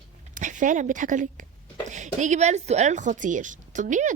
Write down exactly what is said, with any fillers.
فعلا بيضحك عليك. نيجي بقى للسؤال الخطير، تطبيق